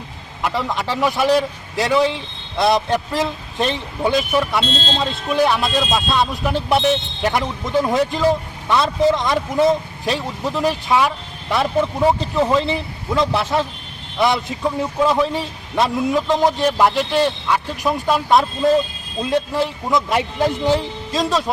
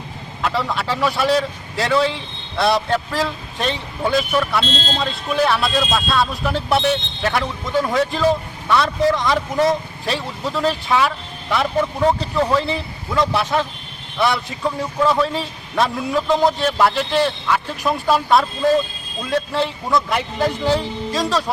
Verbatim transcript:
আটান্ন আটান্ন সালের তেরোই এপ্রিল সেই ধলেশ্বর কামিনী কুমার স্কুলে আমাদের বাসা আনুষ্ঠানিকভাবে সেখানে উদ্বোধন হয়েছিল। তারপর আর কোনো সেই উদ্বোধনের ছাড় তারপর কোনো কিছু হয়নি, কোনো বাসা শিক্ষক নিয়োগ করা হয়নি, না ন্যূনতম যে বাজেটে আর্থিক সংস্থান তার কোনো উল্লেখ নেই, কোনো গাইডলাইন্স নেই। কিন্তু